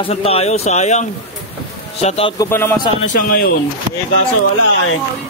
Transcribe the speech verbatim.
Asan tayo, sayang. Shoutout ko pa naman sana siya ngayon. Eh kaso wala eh.